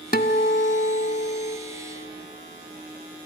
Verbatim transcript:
(no speech)